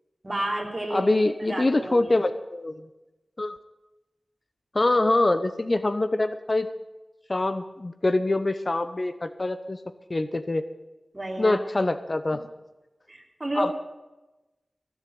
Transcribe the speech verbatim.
बाहर खेलने अभी कूदने ये तो ये तो जाते छोटे होंगे। बच्चे लोग हैं। हाँ हाँ हाँ, जैसे कि हम लोग के टाइम में था, शाम गर्मियों में शाम में इकट्ठा हो जाते थे, सब खेलते थे, वही इतना ना। अच्छा लगता था। हम अब लोग